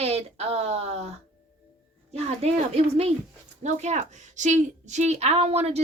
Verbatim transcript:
had, uh, yeah, damn, it was me. No cap. She, she, I don't want to just